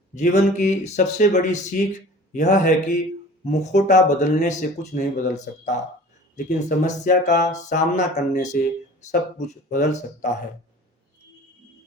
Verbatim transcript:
जीवन की सबसे बड़ी सीख यह है कि मुखौटा बदलने से कुछ नहीं बदल सकता, लेकिन समस्या का सामना करने से सब कुछ बदल सकता है।